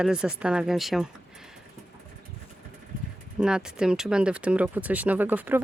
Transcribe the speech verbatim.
Ale zastanawiam się nad tym, czy będę w tym roku coś nowego wprowadzać.